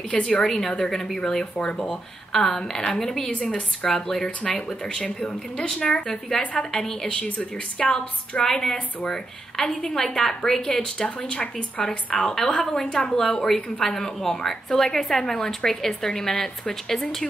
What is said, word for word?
because you already know they're going to be really affordable. Um, and I'm going to be using this scrub later tonight with their shampoo and conditioner. So if you guys have any issues with your scalps, dryness, or anything like that, breakage, definitely check these products out. I will have a link down below, or you can find them at Walmart. So like I said, my lunch break is thirty minutes, which isn't too